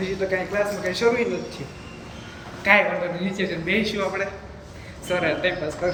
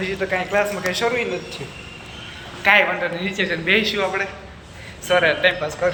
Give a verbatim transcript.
હજી તો કાંઈ ક્લાસમાં કાંઈ શરૂ નથી થયું. કાંઈ વાંધો નહીં, નીચે જઈને બેસીશું આપણે. સર ટાઈમ પાસ કર.